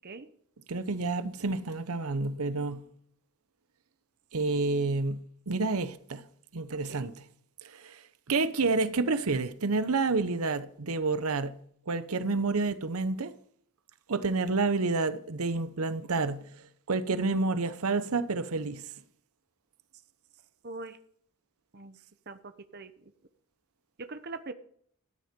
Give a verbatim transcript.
¿Ok? Creo que ya se me están acabando, pero eh, mira esta, interesante. ¿Qué quieres? ¿Qué prefieres? ¿Tener la habilidad de borrar cualquier memoria de tu mente o tener la habilidad de implantar cualquier memoria falsa pero feliz? Uy, está un poquito difícil. Yo creo que la primera